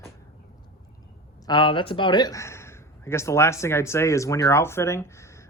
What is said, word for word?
Uh, that's about it. I guess the last thing I'd say is when you're outfitting,